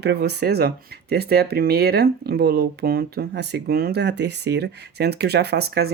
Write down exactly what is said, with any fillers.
para vocês, ó, testei a primeira, embolou o ponto, a segunda, a terceira, sendo que eu já faço casinha